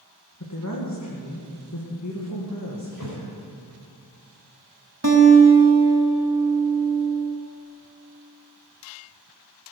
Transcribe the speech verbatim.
But the rose came with the beautiful rose came.